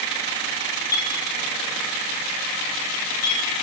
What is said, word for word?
(no speech)